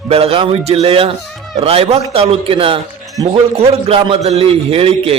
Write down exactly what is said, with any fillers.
ಬೆಳಗಾವಿ ಜಿಲ್ಲೆಯ ರಾಯಬಾಗ್ ತಾಲೂಕಿನ ಮುಗುಳ್ಕೋಡ್ ಗ್ರಾಮದಲ್ಲಿ ಹೇಳಿಕೆ